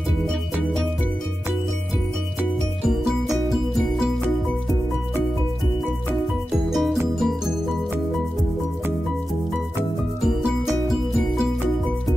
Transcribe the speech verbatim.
(no speech)